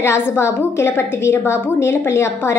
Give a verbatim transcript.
Rajababu, Kilaparthi Veerababu, Neelapalli Apparao,